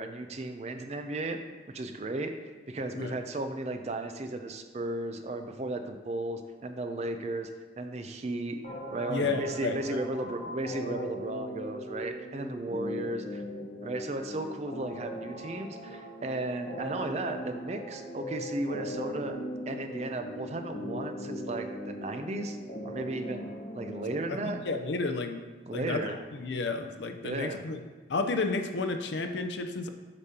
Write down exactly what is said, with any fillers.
our new team wins in the N B A, which is great because we've had so many like dynasties of the Spurs, or before that the Bulls and the Lakers and the Heat, right? Yeah, basically, right, basically, right. Wherever LeBron, basically wherever LeBron goes, right? And then the Warriors, right? So it's so cool to like have new teams. And, and not only that, the Knicks, O K C, Minnesota, and Indiana both haven't won since like the nineties, or maybe even like later than that. Yeah, later, like later. Like, yeah, it's like the yeah. Knicks. I don't think the Knicks won a championship since